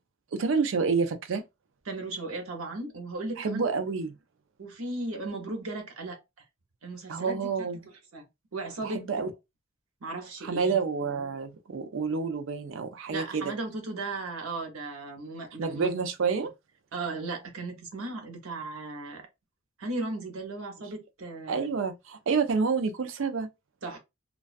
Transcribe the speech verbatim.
وتامر وشوقية فاكراه؟ تامر وشوقية طبعًا، وهاقول لِك كمان باحبه أوي. وفي مبروك جالك قلق، المسلسلات دي بجد آه، تحفة، وعصابة باحب أوي ما أعرفش حمادة إيه. و و ولولو باين أو حاجة لأ كده. حمادة وتوتو ده آه، ده مم إحنا كبرنا دمهم شوية؟ آه، لأ كانت اسمها بتاع هاني رمزي ده اللي هو عصابة أيوه، أيوه كان هو ونيكول سابا. صح.